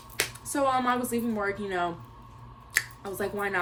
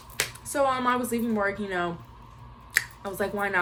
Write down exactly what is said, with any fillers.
So um, I was leaving work, you know, I was like, why not